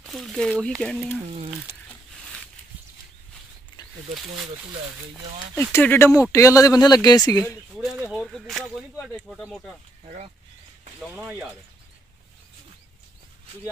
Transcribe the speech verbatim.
ਖੁੱਲ ਗਏ ਉਹੀ ਕਹਿਣੀ ਇੱਥੇ ਏਡੇ ਮੋਟੇ ਅੱਲਾ ਦੇ ਬੰਦੇ ਲੱਗੇ ਸੀਗੇ ਚੂੜਿਆਂ ਦੇ ਹੋਰ ਕੋਈ ਬੂਟਾ ਕੋਈ ਨਹੀਂ ਤੁਹਾਡੇ ਛੋਟਾ ਮੋਟਾ ਹੈਗਾ ਲਾਉਣਾ ਯਾਰ